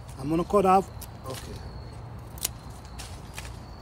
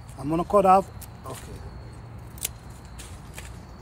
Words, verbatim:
I'm gonna cut off. Okay.